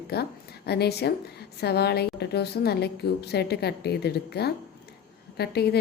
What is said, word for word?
എടുക്കുക. അതിനുശേഷം സവാളയും പൊട്ടറ്റോസും നല്ല ക്യൂബ്സായിട്ട് കട്ട് ചെയ്തെടുക്കുക. കട്ട് ചെയ്ത്